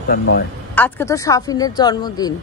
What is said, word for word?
নয়। আজকে তো শাফিনের জন্মদিন।